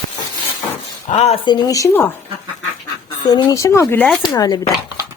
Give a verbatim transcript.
Aa senin işin o. Senin işin o, gülersin öyle bir de.